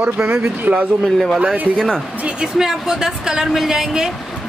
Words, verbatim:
सौ रुपए में विद प्लाजो मिलने वाला है, ठीक है ना जी। इसमें आपको दस कलर मिल जाएंगे,